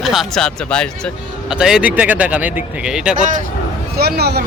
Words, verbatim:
আচ্ছা আচ্ছা বাইশ। আচ্ছা এই দিক থেকে দেখান, এই দিক থেকে। এটা কত? চুয়ান্ন হাজার।